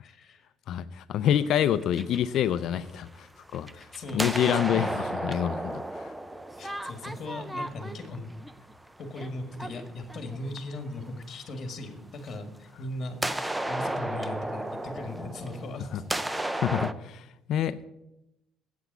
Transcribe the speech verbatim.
はい、アメリカ英語とイギリス英語じゃないんだ。そこはニュージーランド英語じゃないものなんだ。そう、そこはなんかね、結構誇りを持ってて、や, やっぱりニュージーランドの方が聞き取りやすいよ。だからみんな合わせてもいいよとか言ってくるんで、それは。え